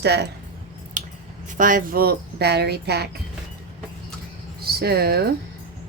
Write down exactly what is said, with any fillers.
a five volt battery pack. So